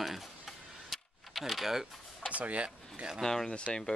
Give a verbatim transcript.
There we go. So yeah, get that. Now we're in the same boat.